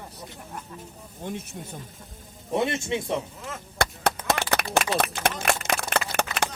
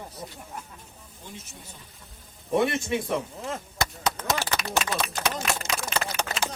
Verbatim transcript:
on üç bin son. on üç bin son.